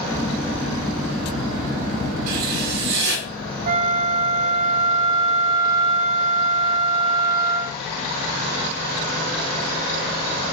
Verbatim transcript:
(no speech)